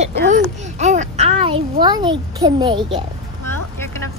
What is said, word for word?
And I wanted to make it. Well, you're gonna